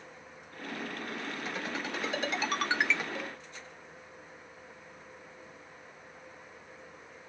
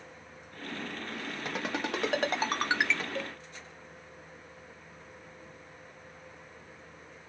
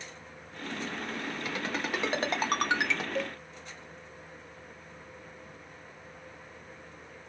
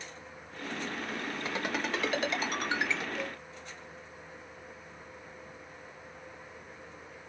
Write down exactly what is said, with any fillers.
(no speech)